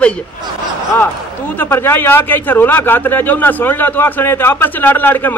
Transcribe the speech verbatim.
पई हां तू तो परजाई आके इथे रोला गात ले जाऊ ना सुन ला तो आखने आपस च लड़ लड़ के